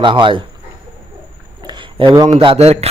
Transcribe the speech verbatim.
করা হয় এবং যাদের